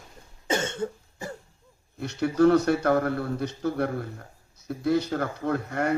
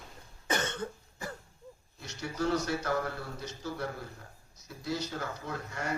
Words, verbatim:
ಇಷ್ಟಿದ್ದೂ ಸಹಿತ ಅವರಲ್ಲಿ ಒಂದಿಷ್ಟು ಗರ್ವ ಇಲ್ಲ. ಸಿದ್ದೇಶ್ವರ ಅಪ್ಪಗಳು ಹ್ಯಾಂಗ್